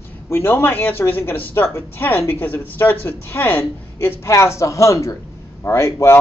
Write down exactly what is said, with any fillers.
We know my answer isn't going to start with ten, because if it starts with ten, it's past one hundred. All right, well,